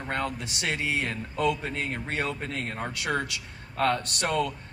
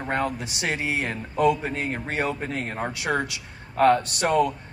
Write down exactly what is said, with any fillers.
around the city and opening and reopening in our church. Uh, so